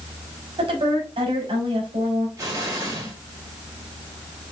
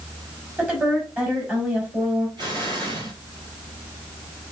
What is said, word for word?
But the bird uttered only a formal